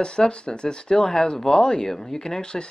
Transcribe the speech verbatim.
a substance. It still has volume. You can actually